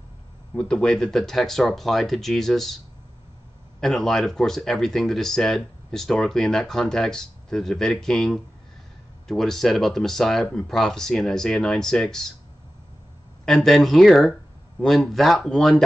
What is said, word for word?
with the way that the texts are applied to Jesus, and in light, of course, everything that is said historically in that context, to the Davidic king, to what is said about the Messiah in prophecy in Isaiah nine six. And then here, when that one